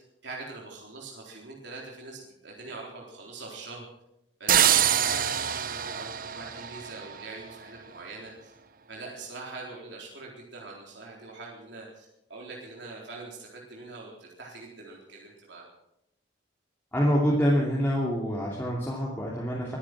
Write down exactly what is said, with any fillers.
في حاجات أنا باخلّصها في يومين، تلاتة في ناس بتبقى تاني أعرفها بتخلّصها في شهر. معاك ميزة أو ليها عيوب في حاجات معيّنة، فلأ الصراحة حابب أشكرك جدًا على النصايح دي، وحابب إن أنا أقول لك إن أنا فعلًا استفدت منها وارتحت جدًا لمّا اتكلمت معاك. أنا موجود دايمًا هنا وعشان أنصحك وأتمنى ف